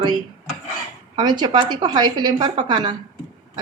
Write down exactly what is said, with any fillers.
गई। हमें चपाती को हाई फ्लेम पर पकाना है।